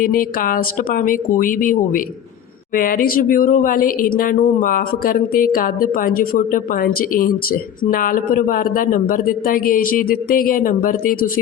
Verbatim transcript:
ਨੇ ਕਾਸਟ ਭਾਵੇਂ ਕੋਈ ਵੀ ਹੋਵੇ। ਮੈਰਿਜ ਬਿਊਰੋ ਵਾਲੇ ਇਹਨਾਂ ਨੂੰ ਮਾफ़ ਕਰਨ ਤੇ ਕੱਦ ਪੰਜ ਫੁੱਟ ਪੰਜ ਇੰਚ ਨਾਲ ਪਰਿਵਾਰ ਦਾ ਨੰਬਰ ਦਿੱਤਾ ਗਿਆ ਜੀ। ਦਿੱਤੇ ਗਏ ਨੰਬਰ ਤੇ ਤੁਸੀਂ